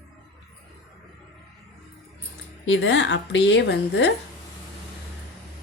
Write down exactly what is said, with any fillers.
இதை அப்படியே வந்து